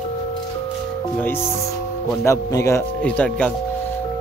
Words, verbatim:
guys, what up, mega is that guy?